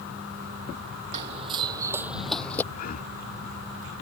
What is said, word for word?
(no speech)